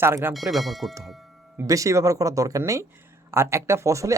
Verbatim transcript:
চার গ্রাম করে ব্যবহার করতে হবে, বেশি ব্যবহার করার দরকার নেই। আর একটা ফসলে